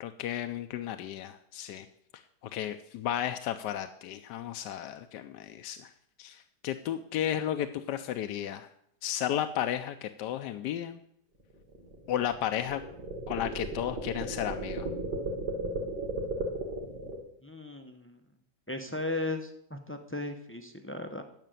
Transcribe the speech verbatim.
Creo que me inclinaría, sí. Ok, va esta para ti. Vamos a ver qué me dice. ¿Qué tú, qué es lo que tú preferirías? ¿Ser la pareja que todos envidian o la pareja con la que todos quieren ser amigos? Mm, esa es bastante difícil, la verdad.